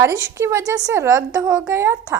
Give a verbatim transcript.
बारिश की वजह से रद्द हो गया था।